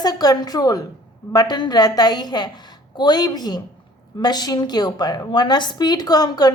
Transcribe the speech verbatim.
सा control button रहता ही है कोई भी मशीन के ऊपर, वरना स्पीड को हम